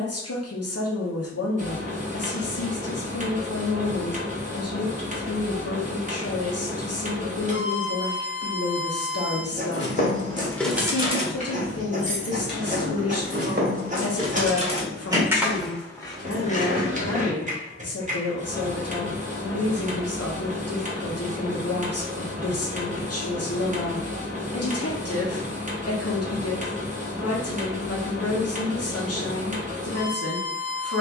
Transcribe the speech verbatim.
and struck him suddenly with wonder as he ceased his play for a moment and looked through the broken trellis to see the building black below the starry sky. It seemed to put a thing at a distance to reach the as it were, from the tree. "Come here, come," said the little servitor, raising himself with difficulty from the grasp of this impetuous lover. "A detective?" echoed Edith, brightening like a rose in the sunshine. "Hanson,